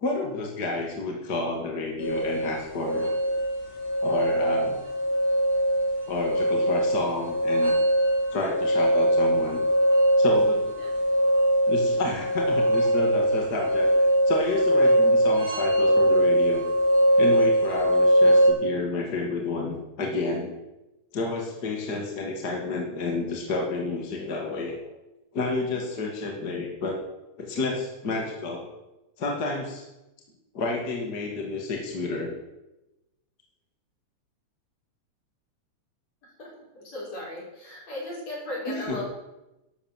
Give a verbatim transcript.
One of those guys who would call the radio and ask for or uh, or what you call for a song and try to shout out someone. So this this is the nostalgia. So I used to write the songs titles from the radio and wait for hours just to hear my favorite one again. There was patience and excitement in discovering music that way. Now you just search and play, but it's less magical. Sometimes writing made the music sweeter. I'm so sorry. I just can't forget about